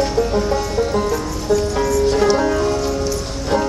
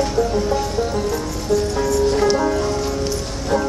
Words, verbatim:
(no speech)